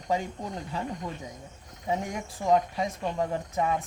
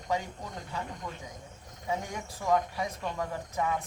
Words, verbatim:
परिपूर्ण घन हो जाएगा। यानी एक सौ अट्ठाईस को हम अगर चार